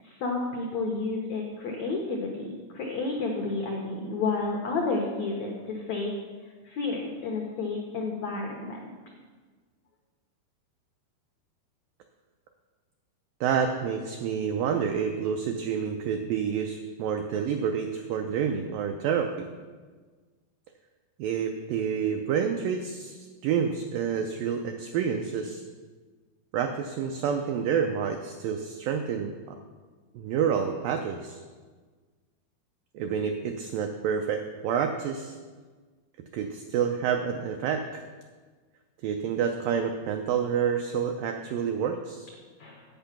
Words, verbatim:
Some people use it creativity, creatively, I mean, while others use it to face fears in a safe environment. That makes me wonder if lucid dreaming could be used more deliberate for learning or therapy. If the brain treats dreams as real experiences, practicing something there might still strengthen uh, neural pathways. Even if it's not perfect practice, it could still have an effect. Do you think that kind of mental rehearsal actually works?